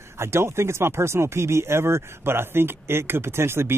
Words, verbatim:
I don't think it's my personal P B ever, but I think it could potentially be